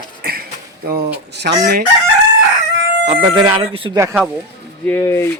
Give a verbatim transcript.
তো সামনে আপনাদের আরও কিছু দেখাবো যে